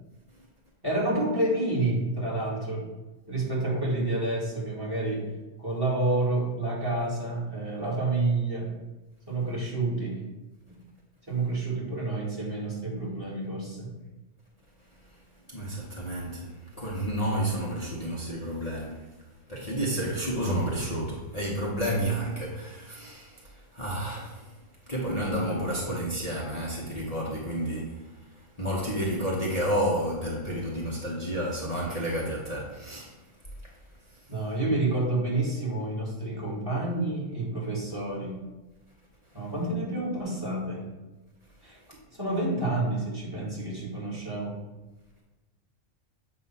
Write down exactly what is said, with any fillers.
Erano problemini, tra l'altro, rispetto a quelli di adesso, che magari col lavoro, la casa, eh, la famiglia, sono cresciuti. Siamo cresciuti pure noi insieme ai nostri problemi, forse. Esattamente, con noi sono cresciuti i nostri problemi, perché di essere cresciuto sono cresciuto, e i problemi anche. Ah, che poi noi andavamo pure a scuola insieme, eh, se ti ricordi, quindi molti dei ricordi che ho del periodo di nostalgia sono anche legati a te. No, io mi ricordo benissimo i nostri compagni e i professori. No, quanti ne abbiamo passate? Sono vent'anni se ci pensi che ci conosciamo.